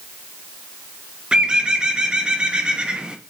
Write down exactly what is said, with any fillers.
(no speech)